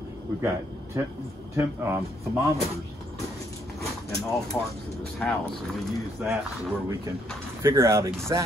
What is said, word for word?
We've got temp, temp, um, thermometers in all parts of this house, and we use that to where we can figure out exactly